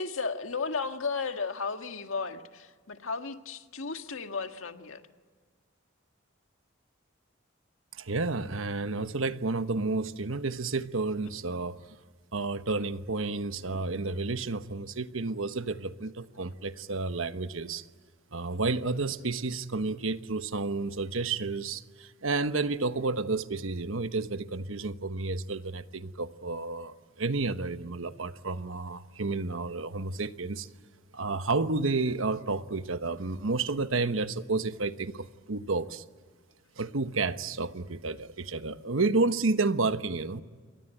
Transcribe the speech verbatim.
is uh, no longer uh, how we evolved, but how we ch- choose to evolve from here. Yeah, and also like one of the most you know decisive turns, uh, uh, turning points uh, in the evolution of Homo sapien was the development of complex uh, languages. Uh, while other species communicate through sounds or gestures, and when we talk about other species, you know, it is very confusing for me as well when I think of uh, any other animal apart from uh, human or uh, Homo sapiens. Uh, how do they uh, talk to each other? Most of the time, let's suppose if I think of two dogs or two cats talking to each other, each other. We don't see them barking, you know.